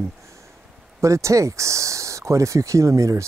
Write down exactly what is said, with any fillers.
But it takes quite a few kilometers.